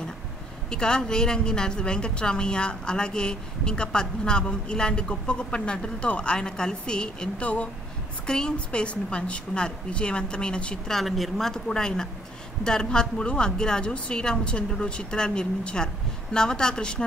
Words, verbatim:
ఇక రేరంగి నరసి వెంకట్రామయ్య అలాగే ఇంకా పద్మనాభం ఇలాంటి గొప్ప గొప్ప నటులతో ఆయన కలిసి ఎంతో స్క్రీన్ స్పేస్ని పంచుకున్నారు. విజయవంతమైన చిత్రాల నిర్మాత కూడా ఆయన. ధర్మాత్ముడు, అగ్గిరాజు, శ్రీరామచంద్రుడు చిత్రాలు నిర్మించారు. నవత కృష్ణ